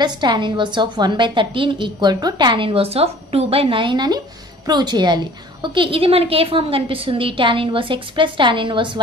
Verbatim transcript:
plus tan inverse of one by thirteen equal to tan inverse of two by nine అని prove చేయాలి. Okay, ఇది మనకి ఏ form కనిపిస్తుంది, tan inverse x plus tan inverse